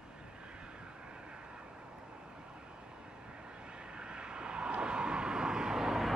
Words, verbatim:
(no speech)